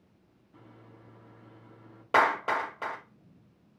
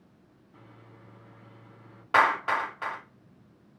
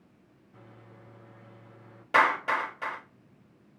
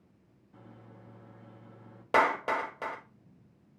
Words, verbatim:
(no speech)